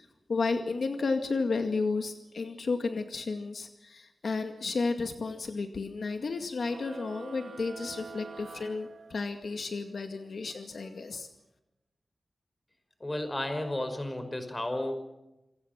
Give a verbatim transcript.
While Indian culture values interconnections and shared responsibility, neither is right or wrong, but they just reflect different priorities shaped by generations, I guess. Well, I have also noticed how